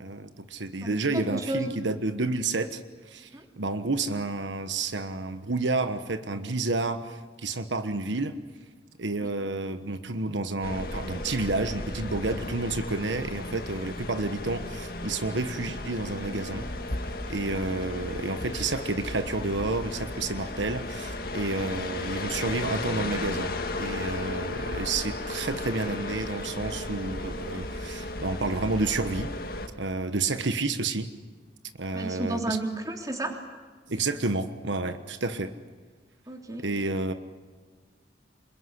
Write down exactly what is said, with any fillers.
Euh, donc c'est des- Un déjà, il y avait un film film qui date de deux mille sept. Bah, en gros, c'est un, c'est un brouillard, en fait, un blizzard qui s'empare d'une ville. Et euh, bon, tout le monde dans un, enfin, dans un petit village, une petite bourgade où tout le monde se connaît. Et en fait, euh, la plupart des habitants, ils sont réfugiés dans un magasin. Et, euh, et en fait, ils savent qu'il y a des créatures dehors, ils savent que c'est mortel. Et euh, ils vont survivre un temps dans le magasin. Et, euh, et c'est très très bien amené dans le sens où euh, on parle vraiment de survie, euh, de sacrifice aussi. Ils sont Euh, dans un parce- huis clos, c'est ça? Exactement, ouais, ouais, tout à fait. Ok. Et, euh,